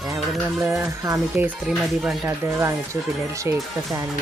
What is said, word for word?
അവിടെ നിന്ന് നമ്മൾ ആമിക്ക് ഐസ്ക്രീം മതി പറഞ്ഞിട്ട് അത് വാങ്ങിച്ചു. പിന്നെ ഒരു ഷേക്ക് സാൻഡ്വിച്ച്